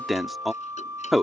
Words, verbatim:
dense on the coast.